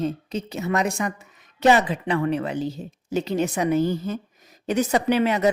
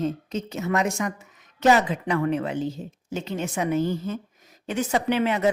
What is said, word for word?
हैं कि हमारे साथ क्या घटना होने वाली है, लेकिन ऐसा नहीं है। यदि सपने में अगर